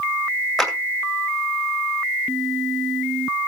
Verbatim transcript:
(no speech)